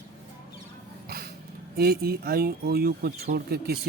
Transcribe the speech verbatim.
ए ई आई ओ you को छोड़ के किसी